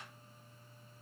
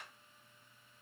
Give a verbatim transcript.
(no speech)